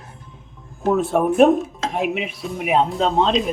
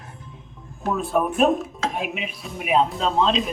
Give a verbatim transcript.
மூணு சவுண்டும் five minutes சிம்மில் அந்த மாதிரி